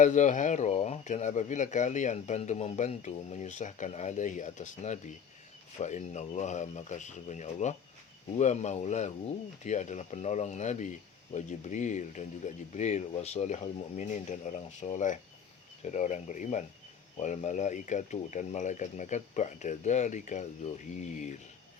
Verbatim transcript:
Zahara, dan apabila kalian bantu-membantu menyusahkan alaihi atas Nabi, fa innallaha, maka sesungguhnya Allah, huwa maulahu, dia adalah penolong Nabi, wa Jibril, dan juga Jibril, wa salihul mu'minin, dan orang soleh, dan orang beriman, wal malaikatu, dan malaikat-malaikat ba'da dzalika zuhir.